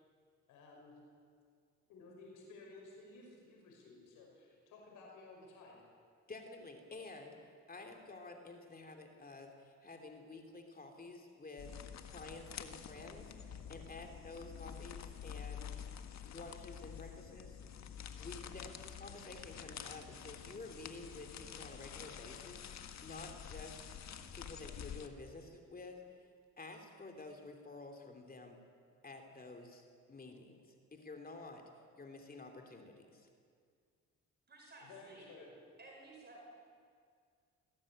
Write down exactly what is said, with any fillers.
um, you know, the experience that you've, you've received. So talk about me all the time. Definitely. And I have gone into the habit of having weekly coffees with clients and friends. And at those coffees and lunches and breakfasts, we then the conversation comes up. So if you are meeting with people on a regular basis, not just people that you're doing business with, ask for those referrals from them at those meetings. If you're not, you're missing opportunities. Precisely. And Lisa,